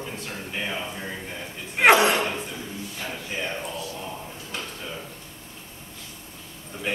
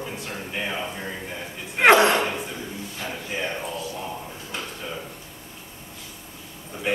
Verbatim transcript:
concerned now hearing that it's the evidence that we kind of had all along, as opposed to